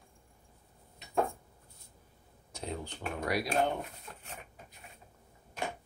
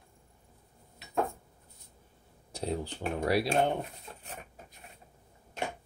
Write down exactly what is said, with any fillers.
Tablespoon of oregano.